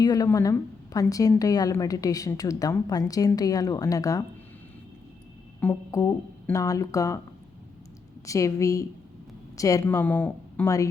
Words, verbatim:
వీడియోలో మనం పంచేంద్రియాల మెడిటేషన్ చూద్దాం. పంచేంద్రియాలు అనగా ముక్కు, నాలుక, చెవి, చర్మము మరియు